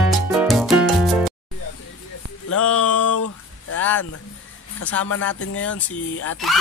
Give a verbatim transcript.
Hello! Yan. Kasama natin ngayon si Ate